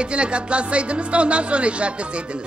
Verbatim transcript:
katlansaydınız da ondan sonra işaretleseydiniz.